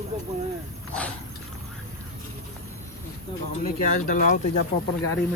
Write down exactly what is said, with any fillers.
हमने क्या आज डलाओ तो जा पर गाड़ी में